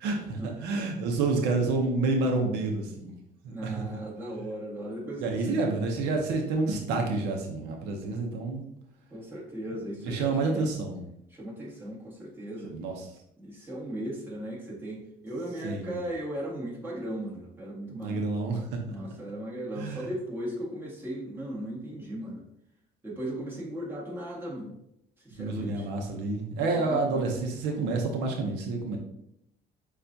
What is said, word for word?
Eu sou, os caras são meio marombeiro, assim. Ah, da hora, da hora. Depois, E aí você já, viu, né? Você já você tem um destaque já, assim, a presença, então, com certeza, você isso chama mais atenção. chama atenção, com certeza. Nossa, Isso é um extra, né, que você tem. Eu, na minha época, sim, eu era muito magrão, mano. Eu era muito magrão. magrelão. Nossa, eu era magrelão. Só depois que eu comecei. Não, não entendi, mano. Depois eu comecei a engordar do nada, mano. Começou a ganhar Sinceramente. massa ali. É, a adolescência você começa automaticamente, você come-